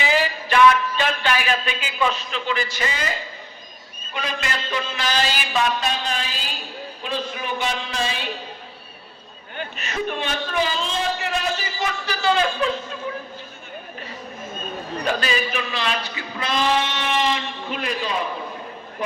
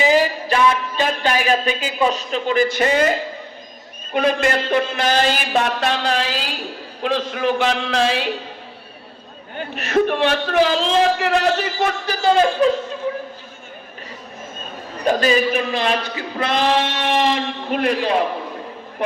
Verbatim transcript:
যার যার জায়গা থেকে কষ্ট করেছে, কোনো বেতন নাই, বাতা নাই, কোনো স্লোগান নাই, শুধুমাত্র আল্লাহকে রাজি করতে তারা কষ্ট করেছে। তাদের জন্য আজকে প্রাণ খুলে দেওয়া করবে।